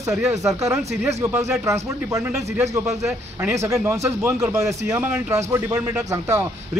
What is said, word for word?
सरकारान सिरियस घेवपाक जाय, ट्रान्सपोर्ट डिपार्टमेंटान सिरियस घेवपाक जाय आनी हे सगळे नॉनसेन्स बंद करपाक जाय. सीएमाक आनी ट्रान्सपोर्ट डिपार्टमेंटाक सांगता हांव